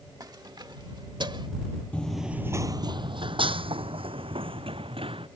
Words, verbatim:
(no speech)